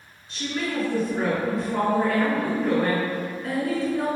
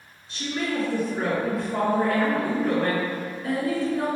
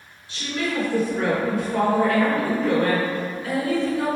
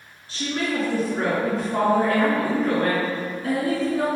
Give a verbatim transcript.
Should we have to throw in father and Udo and anything else